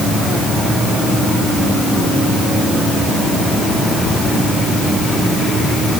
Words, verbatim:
(no speech)